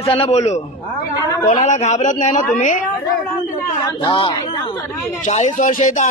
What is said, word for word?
ना बोलू कोणाला घाबरत नाही ना तुम्ही. चाळीस वर्ष इथं